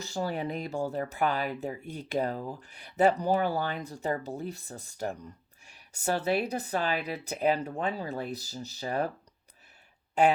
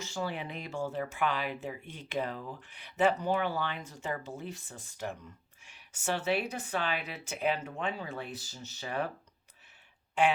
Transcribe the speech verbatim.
emotionally enable their pride, their ego, that more aligns with their belief system. So they decided to end one relationship